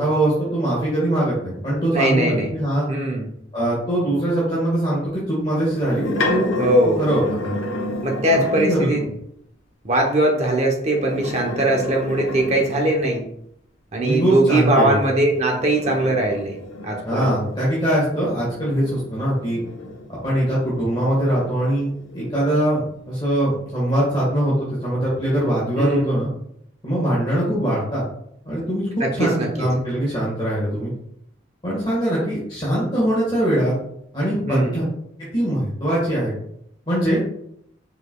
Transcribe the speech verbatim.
हवा असतो तो माफी कधी मागत नाही. पण तो नाही, सांगतो नाही, नाही. की हां, हं. अ, तो दुसऱ्या शब्दांमध्ये सांगतो की चूक माझ्याशी झाली आणि तो खरं हो. होतं ते. मग त्याच आपण परिस्थितीत ठरवतो. वादविवाद झाले असते, पण मी शांत असल्यामुळे ते काही झाले नाही. आणि खूप दोघी छान केलं. भावांमध्ये नातंही चांगलं राहिलंय आजपर्यंत. हां, का की काय असतं आजकाल हेच असतं ना, की आपण एका कुटुंबामध्ये राहतो आणि एखादा असं संवाद साधणं होतं त्याच्यामध्ये आपले जर वादविवाद हं. होतो ना, तर मग भांडणं खूप वाढतात. आणि तुम्ही खूप नक्कीच, छान काम नक्कीच. केलं, की शांत राहिला तुम्ही. पण सांगा ना, की शांत होण्याच्या वेळात आणि पद्धत हं. किती महत्त्वाची आहे? म्हणजे